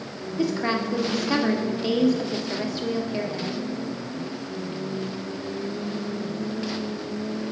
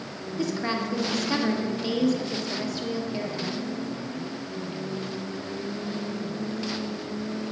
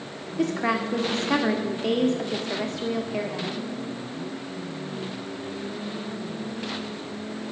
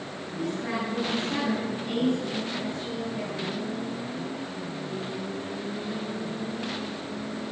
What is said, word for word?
This craft was discovered in the days of the terrestrial paradigm.